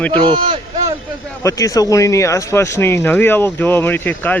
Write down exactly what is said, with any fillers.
મિત્રો પચીસો ગુણીની આસપાસની નવી આવક જોવા મળી છે. કાલ